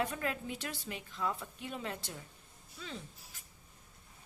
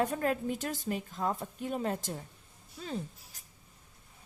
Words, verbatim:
five hundred meters make half a kilometer. Hmm.